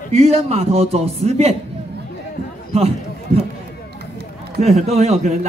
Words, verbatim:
渔人码头走十遍，哈，这很多朋友可能来。